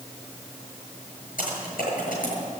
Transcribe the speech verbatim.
(no speech)